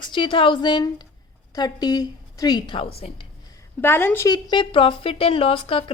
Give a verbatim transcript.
Sixty thousand, thirty three thousand. Balance sheet में profit and loss का